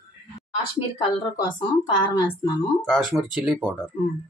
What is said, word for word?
Kashmir colour కోసం కారం వేస్తున్నాను, కాశ్మీర్ చిల్లీ పౌడర్,